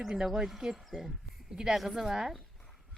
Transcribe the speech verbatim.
Bir günde koydu gitti. İki de kızı var.